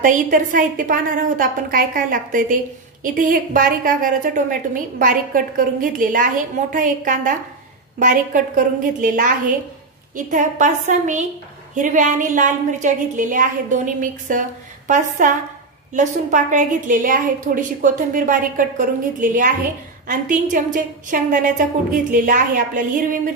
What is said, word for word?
आता इतर साहित्य पाहणार आहोत आपण काय काय लागतंय ते. इथे एक बारीक आकाराचा टोमॅटो मी बारीक कट करून घेतलेला आहे. मोठा एक कांदा बारीक कट करून घेतलेला आहे. इथे पाच सहा मी हिरव्या आणि लाल मिरच्या घेतलेल्या आहेत दोन्ही मिक्स. पाच सहा लसूण पाकळ्या घेतलेल्या आहेत. थोडीशी कोथिंबीर बारीक कट करून घेतलेली आहे आणि तीन चमचे शेंगदाण्याचा कूट घेतलेला आहे. आपल्याला हिरवी मिरची